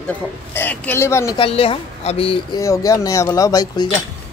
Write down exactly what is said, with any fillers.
देखो एक केली बार निकाल लिया हम, अभी ये हो गया नया वाला। भाई खुल जा।